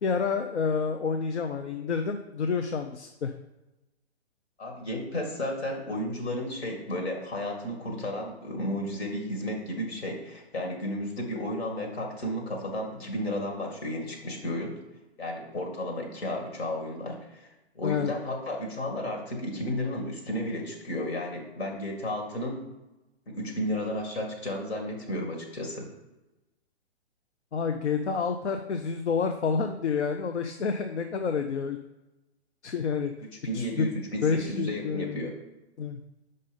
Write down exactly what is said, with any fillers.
Bir ara e, oynayacağım, hani indirdim. Duruyor şu an diskte. Abi Game Pass zaten oyuncuların şey böyle hayatını kurtaran e, mucizevi hizmet gibi bir şey. Yani günümüzde bir oyun almaya kalktın mı kafadan iki bin liradan başlıyor yeni çıkmış bir oyun. Yani ortalama iki A üç A oyunlar. O Evet. yüzden hatta üç A'lar artık iki bin liranın üstüne bile çıkıyor. Yani ben G T A altının üç bin liradan aşağı çıkacağını zannetmiyorum açıkçası. Aa, G T A altı herkes yüz dolar falan diyor yani. O da işte ne kadar ediyor? Yani üç bin yedi yüz üç bin sekiz yüze üç bin beş yüz yakın lira. yapıyor. Evet.